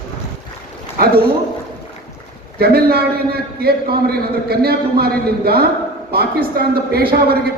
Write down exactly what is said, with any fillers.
ಅದು ತಮಿಳುನಾಡಿನ ಕೇಪ್ ಕಾಮರಿನ್ ಅಂದ್ರೆ ಕನ್ಯಾಕುಮಾರಿಯಿಂದ ಪಾಕಿಸ್ತಾನದ ಪೇಶಾವರಿಗೆ